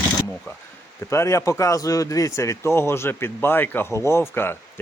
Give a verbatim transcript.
муха. Тепер я показую, дивіться, від того ж підбайка, головка.